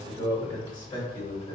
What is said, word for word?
Igual retrospective